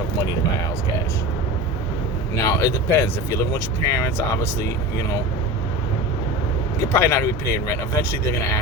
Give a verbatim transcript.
enough money to buy a house cash. Now, it depends. If you're living with your parents, obviously, you know, you're probably not going to be paying rent. Eventually, they're going to ask